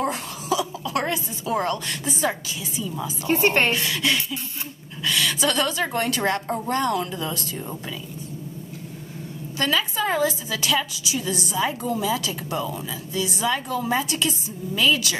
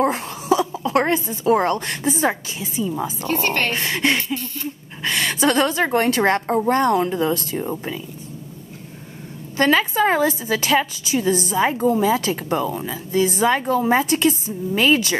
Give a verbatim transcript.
oris is oral. This is our kissy muscle. Kissy face. So those are going to wrap around those two openings. The next on our list is attached to the zygomatic bone, the zygomaticus major.